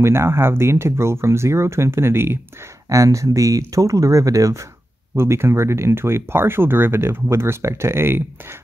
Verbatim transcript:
We now have the integral from zero to infinity, and the total derivative will be converted into a partial derivative with respect to a.